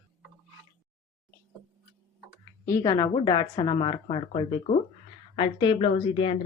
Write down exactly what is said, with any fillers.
ಈಗ ನಾವು ಡಾಟ್ಸನ್ನು ಮಾರ್ಕ್ ಮಾಡ್ಕೊಳ್ಬೇಕು. ಅಳತೆ ಬ್ಲೌಸ್ ಇದೆ ಅಂದರೆ